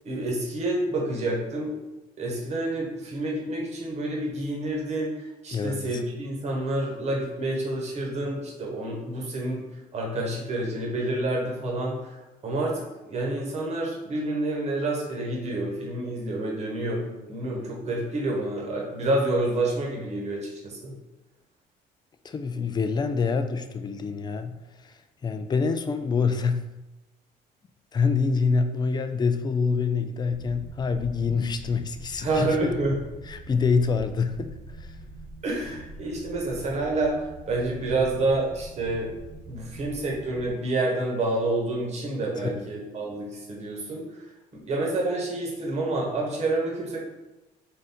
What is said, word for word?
Eee, eskiye bakacaktım. Eskiden, hani, filme gitmek için böyle bir giyinirdin, işte, Evet. sevdiğin insanlarla gitmeye çalışırdın, işte, on bu senin arkadaşlık dereceni belirlerdi falan ama artık, yani, insanlar birbirinin evine rastgele gidiyor, filmini izliyor ve dönüyor. Bilmiyorum, çok garip geliyor bana. Aaa, biraz yozlaşma gibi geliyor açıkçası. Tabii, v verilen değer düştü bildiğin ya. Yani ben en son bu arada sen deyince yine aklıma geldi. Deadpool Wolverine'e giderken harbi giyinmiştim eskisi gibi. Harbi mi? Bir date vardı. E, işte, mesela sen hâlâ bence biraz daha, işte, bu film sektörüne bir yerden bağlı olduğun için de Tabii. belki bağlılık hissediyorsun. Ya, mesela ben şeyi istedim ama abi çevremde kimse